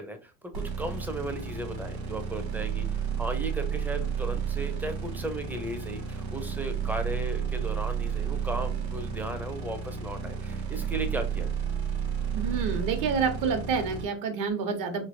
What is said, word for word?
रहे हैं, पर कुछ कम समय वाली चीज़ें बताएँ, जो आपको लगता है कि हाँ, ये करके शायद तुरंत से चाहे कुछ समय के लिए ही सही, उस कार्य के दौरान ही सही, वो काम, वो ध्यान है वो वापस लौट आए। इसके लिए क्या किया? हुँ, देखिए अगर आपको लगता है ना कि आपका ध्यान बहुत ज़्यादा